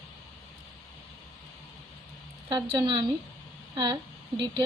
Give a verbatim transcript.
তার জন্য আমি আর ডিটেল